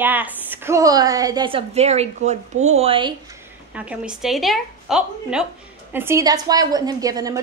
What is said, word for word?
Yes, good. That's a very good boy. Now, can we stay there? Oh, nope. And see, that's why I wouldn't have given him a